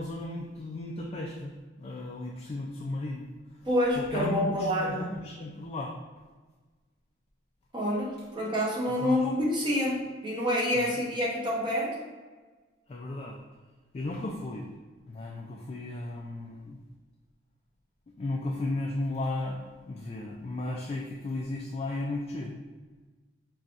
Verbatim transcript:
zona muito, muita pesca, uh, ali por cima do submarino. Pois, porque era bom para lá, não é? Por lá. Olha, por acaso não, não, não conhecia. E não é, e é assim, e é aqui tão perto? É verdade. Eu nunca fui, não é? Nunca fui, hum, nunca fui mesmo lá ver, mas sei que aquilo existe lá e é muito giro.